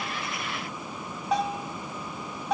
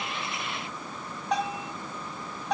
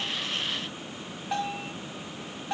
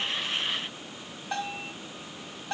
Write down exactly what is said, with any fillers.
(no speech)